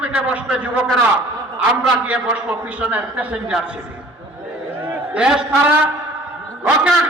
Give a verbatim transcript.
বসবে যুবকেরা, আমরা গিয়ে বসবো পিছনের প্যাসেঞ্জার সিটে। দেশ তারা রকেট